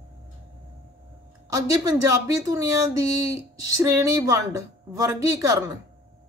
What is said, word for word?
ਅੱਗੇ ਪੰਜਾਬੀ ਧੁਨੀਆਂ ਦੀ ਸ਼੍ਰੇਣੀ ਵੰਡ ਵਰਗੀਕਰਨ